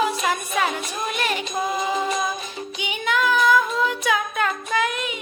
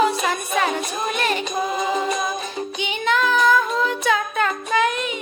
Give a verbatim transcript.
संसार झुलेको किन हो चटक्कै